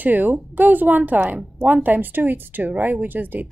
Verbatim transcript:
two goes one time. one times two, it's two, right? We just did